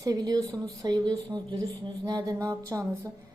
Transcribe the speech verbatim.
seviliyorsunuz, sayılıyorsunuz, dürüstsünüz. Nerede ne yapacağınızı